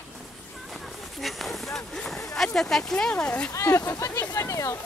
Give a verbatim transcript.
Ah, t'as ta Claire. Ah, faut pas déconner, hein.